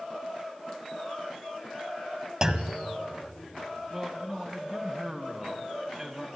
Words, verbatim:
Well, you know, I've given her uh, as